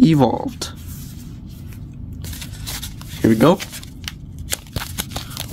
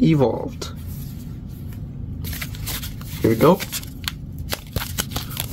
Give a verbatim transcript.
evolved. Here we go.